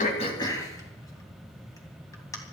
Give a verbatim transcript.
(no speech)